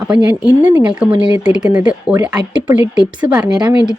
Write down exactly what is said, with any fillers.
അപ്പോൾ ഞാൻ ഇന്ന് നിങ്ങൾക്ക് മുന്നിൽ എത്തിയിരിക്കുന്നത് ഒരു അടിപൊളി ടിപ്സ് പറഞ്ഞുതരാൻ വേണ്ടിയിട്ടാണ്.